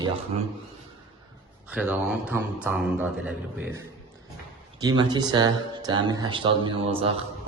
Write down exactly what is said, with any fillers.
yaxın Xırdalanın tam canındadır elə bir bu ev. Qiyməti isə cəmi səksən min olacaq.